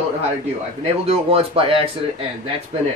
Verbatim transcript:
don't know how to do. I've been able to do it once by accident, and that's been it.